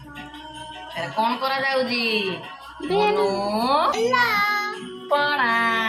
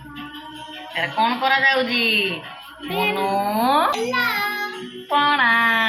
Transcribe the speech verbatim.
କଣ କରାଯାଉଛି? ମନୋ ପଣା।